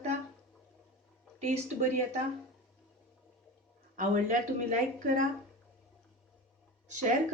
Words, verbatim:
आता टेस्ट बरी येता। आवडल्यार तुम्ही लाईक करा, शेअर करा।